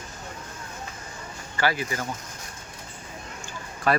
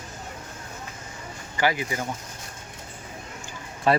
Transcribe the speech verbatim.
काय घेते रमा काय